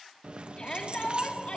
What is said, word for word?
ten dollars?